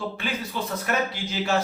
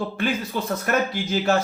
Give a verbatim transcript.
तो प्लीज इसको सब्सक्राइब कीजिएगा।